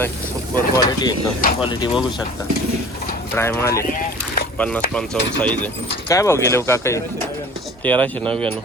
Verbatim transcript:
Super quality एकदम quality बघू शकता. ड्राय माल आहे. पन्नास पंचावन्न साईज आहे. काय भाव गेले हो काका? तेराशे नव्याण्णव.